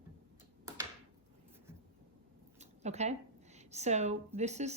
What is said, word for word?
Okay, so this is